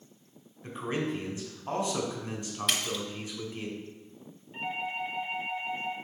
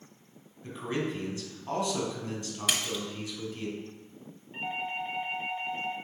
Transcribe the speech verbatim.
The Corinthians also commenced hostilities with the